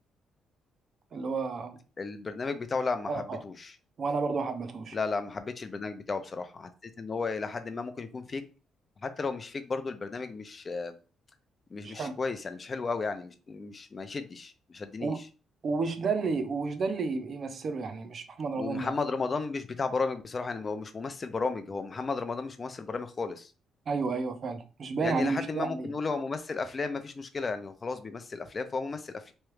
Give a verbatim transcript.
اللي هو البرنامج بتاعه لأ، ما آه، آه، حبيتهوش. وأنا برضه ما حبيتهوش. لا، لأ، ما حبيتش البرنامج بتاعه بصراحة، حسيت إن هو إلى حدٍ ما ممكن يكون fake حتى لو مش fake برضه البرنامج مش مش مش مش حلو. كويس يعني، مش حلو أوي يعني، مش مش ما يشدّش، ما و شدّنيش. ومش ده اللي ومش ده اللي يمثّله يعني، مش محمد رمضان ده. ومحمد رمضان مش بتاع برامج بصراحة يعني، هو مش ممثل برامج، هو محمد رمضان مش ممثل برامج خالص. أيوه، أيوه فعلًا، مش باين يعني إلى عليه، مش حدٍ ما لايق ممكن عليه. نقول هو ممثل أفلام ما فيش مشكلة يعني، هو خلاص بيمثل أفلام، فهو ممثل أفلام.